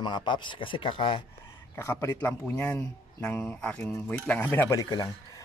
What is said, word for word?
mga paps, kasi kaka, kakapalit lang po niyan ng aking, wait lang ha, binabalik ko lang.